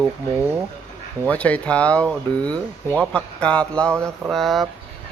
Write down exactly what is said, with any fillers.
ลูกหมูหัวไชเท้าหรือหัวผักกาดเรานะครับ